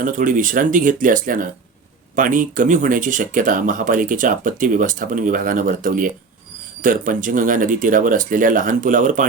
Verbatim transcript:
त्यानं थोडी विश्रांती घेतली असल्यानं पाणी कमी होण्याची शक्यता महापालिकेच्या आपत्ती व्यवस्थापन विभागानं वर्तवली आहे. तर पंचगंगा नदी तीरावर असलेल्या लहान पुलावर पाणी